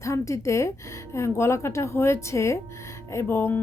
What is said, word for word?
থানটিতে গলা কাটা হয়েছে এবং